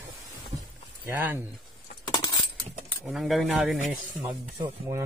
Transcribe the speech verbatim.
Yan. Unang gawin natin is magsuot muna